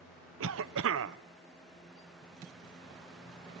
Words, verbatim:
(no speech)